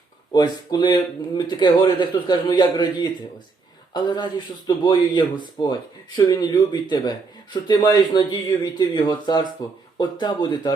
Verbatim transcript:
Ось коли ми таке горе, дехто скаже, ну як радіти? Ось. Але раді, що з тобою є Господь, що Він любить тебе, що ти маєш надію війти в Його царство. От та буде та